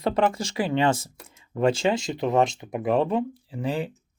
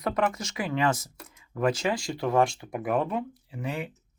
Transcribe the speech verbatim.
Tas praktiškai, nes va čia šito varžto pagalba jinai